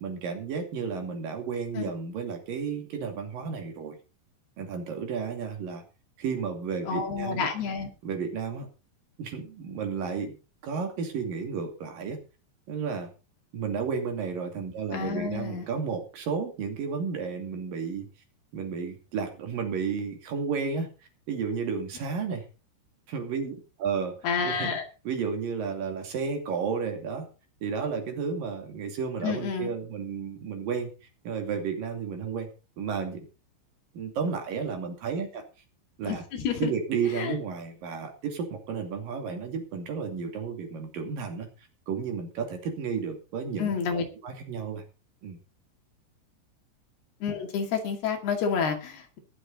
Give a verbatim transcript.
Mình cảm giác như là mình đã quen Ừm. dần với lại cái cái nền văn hóa này rồi, nên thành thử ra á nha, là khi mà về Việt Ồ, Nam á đã nha! về Việt Nam á, mình lại có cái suy nghĩ ngược lại á. Tức là mình đã quen bên này rồi, thành ra là về Việt Nam mình À! có một số những cái vấn đề mình bị mình bị lạc mình bị không quen á. Ví dụ như đường xá nè, ví ờ, À! ví dụ như là là là xe cộ nè, đó, thì đó là cái thứ mà ngày xưa mình ở Ừm, bên kia ừm. mình mình quen, nhưng mà về Việt Nam thì mình hông quen. Mà nh ừm, tóm lại á là mình thấy á nha, là cái việc đi ra nước ngoài và tiếp xúc một cái nền văn hóa vậy nó giúp mình rất là nhiều trong cái việc mình trưởng thành á, cũng như mình có thể thích nghi được với những Ừm, đồng nền ý. văn hóa khác nhau á bạn. Ừm. Ừm, chính xác, chính xác. Nói chung là